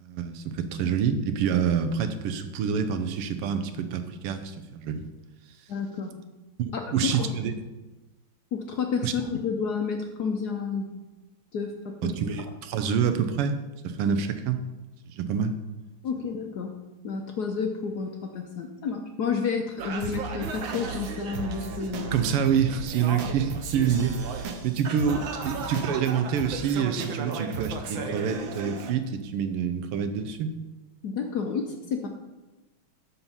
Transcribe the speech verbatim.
Euh, ça peut être très joli. Et puis euh, après, tu peux saupoudrer par-dessus, je sais pas, un petit peu de paprika, si tu veux faire joli. D'accord. Ah, Ou si tu veux des... pour trois Ou personnes, si- je dois mettre combien d'œufs à peu oh, tu près? mets trois œufs à peu près, ça fait un œuf chacun. C'est déjà pas mal. Ok, d'accord. Bah, trois œufs pour euh, trois personnes. Ça marche. Bon, je vais être, je vais mettre quatre œufs comme ça. Je sais, Comme ça, oui, s'il y en a qui qui le disent. Mais tu peux, tu peux agrémenter aussi, euh, si tu veux, tu peux acheter des crevettes euh, cuites et tu mets une, une crevette dessus. D'accord, oui, c'est pas.